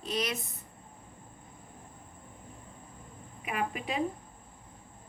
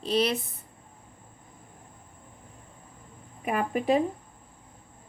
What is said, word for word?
is capital